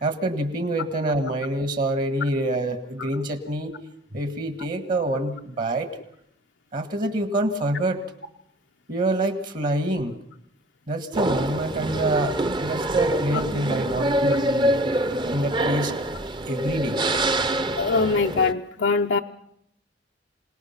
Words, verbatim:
After dipping with an uh, mayonnaise or any uh, green chutney, if we take a one bite, after that you can't forget. You're like flying. That's the moment, and the, that's the great thing I want to in a taste every day. Oh my god, can't